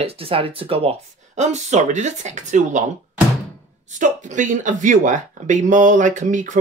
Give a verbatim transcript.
It's decided to go off. I'm sorry, did it take too long? Stop being a viewer and be more like a micro